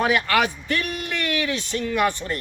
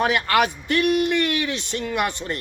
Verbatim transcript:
মানে আজ দিল্লির সিংহাসনে